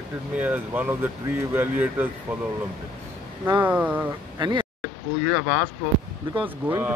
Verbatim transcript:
me as one of the tree evaluators for the Olympics. No, any you have asked for because going. Uh,